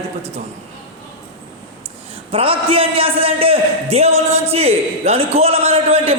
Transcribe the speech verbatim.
అధిపతితోను. ప్రవక్తి ఏం చేస్తుందంటే దేవుని నుంచి అనుకూలమైనటువంటి